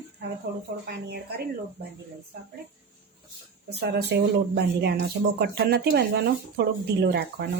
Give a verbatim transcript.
હવે થોડું થોડું પાણી એડ કરીને લોટ બાંધી લઈશું આપણે. તો સરસ એવો લોટ બાંધી લેવાનો છે, બહુ કઠણ નથી બાંધવાનો, થોડોક ઢીલો રાખવાનો